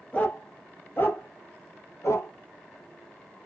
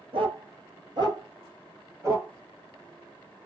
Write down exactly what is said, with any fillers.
(no speech)